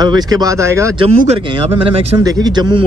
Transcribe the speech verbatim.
अब इसके बाद आएगा जम्मू करके, यहाँ पे मैंने मैक्सिमम देखे कि जम्मू